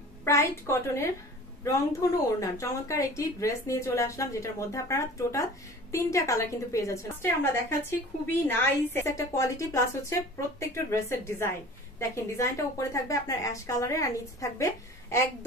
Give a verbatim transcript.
Pride কটনের রংধনু ওড়নার চমৎকার একটি ড্রেস নিয়ে চলে আসলাম, যেটার মধ্যে আপনারা টোটাল তিনটা কালার কিন্তু পেয়ে যাচ্ছেন। আমরা দেখাচ্ছি খুবই নাইস একটা কোয়ালিটি, প্লাস হচ্ছে প্রত্যেকটা ড্রেসের ডিজাইন। দেখেন ডিজাইনটা উপরে থাকবে আপনার অ্যাশ কালারে আর নিচে থাকবে একদম